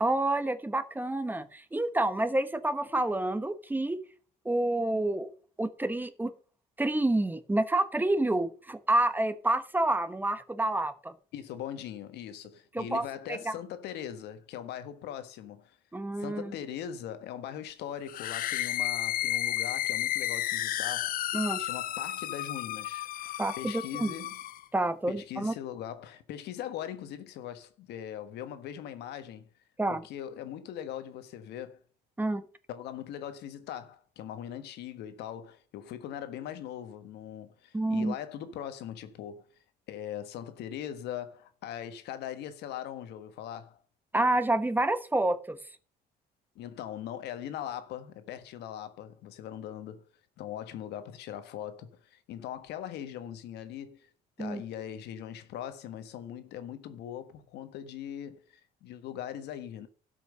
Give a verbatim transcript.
Olha, que bacana. Então, mas aí você estava falando que o o tri o tri como é que fala? Trilho, fu a eh, passa lá no Arco da Lapa, Isso, o bondinho, isso. que E eu ele vai posso até pegar. Santa Teresa, que é um bairro próximo. Santa Hum, Teresa é um bairro histórico. Lá tem uma tem um lugar que é muito legal de se visitar, que hum, chama Parque das Ruínas. Parque das Pesquise, Unidas. Tá, tô pesquise esse anotando. lugar. Pesquise agora, inclusive, que você vai ver, ver uma veja uma imagem, Tá. porque é muito legal de você ver. Hum, É um lugar muito legal de se visitar, que é uma ruína antiga e tal. Eu fui quando era bem mais novo, no... e hum. lá é tudo próximo, tipo, é, Santa Teresa, a escadaria Selarón, já ouviu falar? Ah, já vi várias fotos. Então, não, é ali na Lapa, é pertinho da Lapa, você vai andando. Então, ótimo lugar para tirar foto. Então, aquela regiãozinha ali, tá, Hum, e as regiões próximas são muito, é muito boa por conta de, de lugares aí, né?